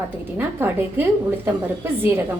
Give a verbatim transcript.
பார்த்துக்கிட்டிங்கன்னா கடுகு, உளுத்தம்பருப்பு, ஜீரகம்